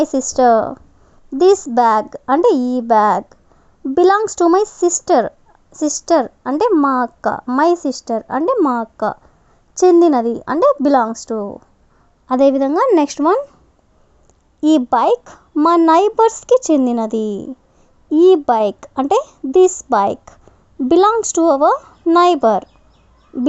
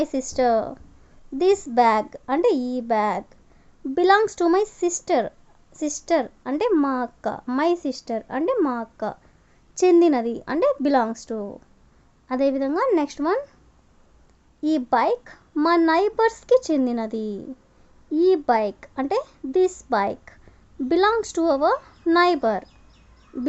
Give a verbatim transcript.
sister. This bag అంటే ఈ bag belongs to my sister. sister అంటే మా అక్క. my sister అంటే మా అక్క. చెందినది అంటే belongs to. అదేవిధంగా నెక్స్ట్ వన్, ఈ బైక్ మా నైబర్స్కి చెందినది. ఈ బైక్ అంటే this bike belongs to our neighbor.